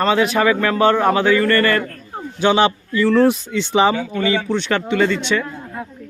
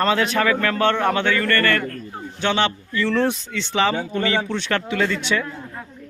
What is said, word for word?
আমাদের সাবেক মেম্বার আমাদের ইউনিয়নের জনাব ইউনুস ইসলাম উনি পুরস্কার তুলে দিচ্ছে।